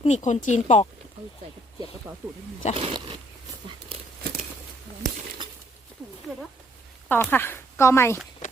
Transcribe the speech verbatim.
นี่คนจีนปอกเอาใส่เสียบกระเป๋าสูตรจ้ะต่อค่ะกอใหม่